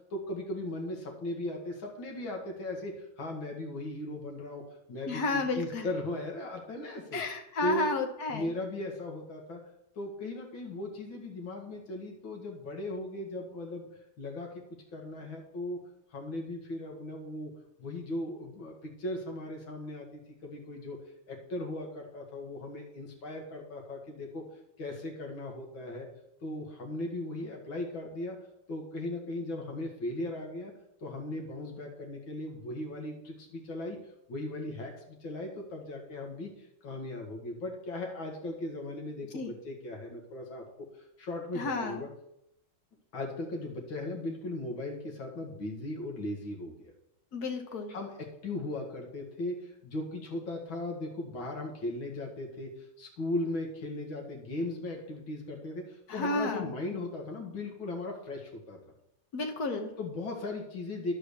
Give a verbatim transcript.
तो कभी कभी मन में सपने भी आते सपने भी आते थे ऐसे, हाँ मैं भी वही हीरो बन रहा हूँ, मैं भी हाँ, ये चीज कर बिल्कुल। रहा हूँ, है ना, आता है ना ऐसे। हाँ, हाँ, तो होता है। मेरा भी ऐसा होता था। तो कहीं ना कहीं वो चीजें भी दिमाग में चली, तो जब बड़े हो गए, जब मतलब लगा कि कुछ करना है, तो हमने भी फिर अपना वो वही जो पिक्चर्स हमारे सामने आती थी, कभी कोई जो एक्टर हुआ करता था वो हमें इंस्पायर करता था कि देखो कैसे करना होता है, तो हमने भी वही अप्लाई कर दिया। तो कहीं न कहीं जब हमें फेलियर आ गया, तो हमने बाउंस बैक करने के लिए वही वाली ट्रिक्स भी चलाई, वही वाली हैक्स भी चलाई, तो तब जाके हम भी कामयाब हो गए। बट क्या है, आजकल के ज़माने में देखो जी। बच्चे क्या है, मैं थोड़ा-सा आपको शॉर्ट में हाँ, बताऊँगा। आजकल का जो बच्चा है ना, बिल्कुल मोबाइल के साथ ना बिज़ी और लेज़ी हो गया। बिल्कुल। हम एक्टिव हुआ करते थे, जो कुछ होता था देखो, बाहर हम खेलने जाते थे, स्कूल में खेलने जाते, गेम्स में एक्टिविटीज़ करते थे, तो हमारा जो हाँ, माइंड होता था ना, बिल्कुल हमारा फ्रेश होता था। बिल्कुल। तो बहुत सारी चीज़ें देख